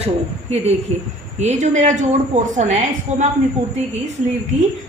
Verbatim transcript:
ये देखिए, ये जो मेरा जोड़ पोर्शन है इसको मैं अपनी कुर्ती की स्लीव की